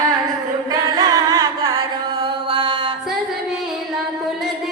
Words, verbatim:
सुटला गारवा सजवेला कुलदेव